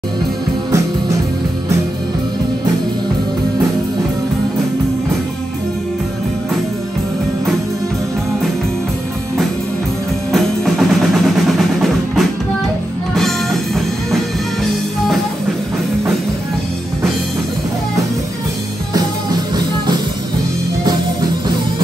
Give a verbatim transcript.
(no speech)